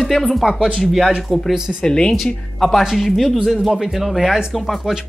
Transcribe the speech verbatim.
Temos um pacote de viagem com preço excelente a partir de mil duzentos e noventa e nove reais, que é um pacote